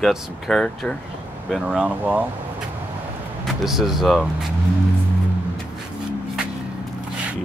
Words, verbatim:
Got some character, been around a while. This is um,